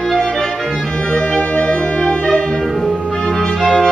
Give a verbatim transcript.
(no speech)